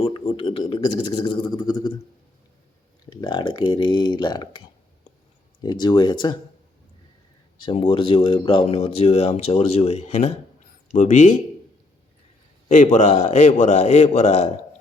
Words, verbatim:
उठ उठ उठ गज गज गज गज गज गज गज लाडके रे लाडके. हे जीव आहे ह्याचा. शंभूवर जीव आहे, ब्राउनीवर जीव आहे, आमच्यावर जीव आहे है ना बबी. ए परा ए परा ए परा